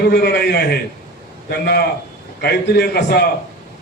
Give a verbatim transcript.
नाही आहे, त्यांना काहीतरी एक असा